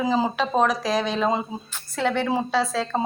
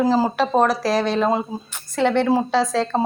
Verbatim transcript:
முட்டை போட தேவையில்லை. உங்களுக்கு சில பேர் முட்டை சேர்க்க